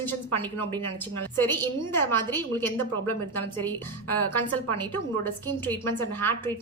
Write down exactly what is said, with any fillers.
extensions பண்ணிக்கணும் அப்படின்னு நினைச்சீங்கன்னா சரி, இந்த மாதிரி உங்களுக்கு எந்த ப்ராப்ளம் இருந்தாலும் சரி கன்சல்ட் பண்ணிட்டு உங்களோட skin treatments and hair treatment